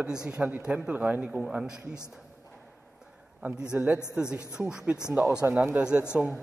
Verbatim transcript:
die sich an die Tempelreinigung anschließt, an diese letzte sich zuspitzende Auseinandersetzung